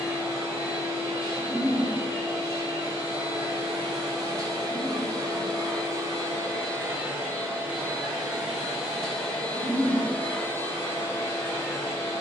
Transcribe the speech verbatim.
(no speech)